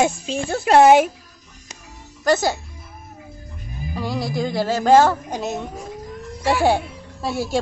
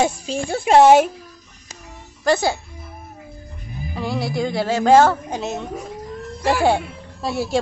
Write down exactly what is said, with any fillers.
Please subscribe. Press it. And then you do the red bell, and then that's it. Now you give